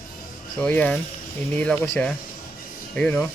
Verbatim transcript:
So ayan, inila ko siya. Ayun oh.